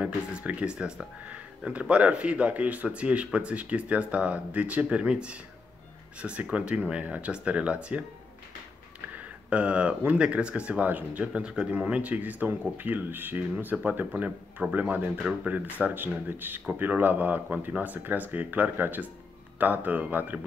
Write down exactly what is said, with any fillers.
mai pus despre chestia asta. Întrebarea ar fi, dacă ești soție și pățești chestia asta, de ce permiți să se continue această relație? Uh, unde crezi că se va ajunge? Pentru că din moment ce există un copil și nu se poate pune problema de întrerupere de sarcină, deci copilul ăla va continua să crească, e clar că acest tată va trebui